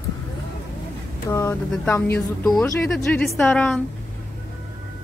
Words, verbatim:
Да, да, да, там внизу тоже этот же ресторан.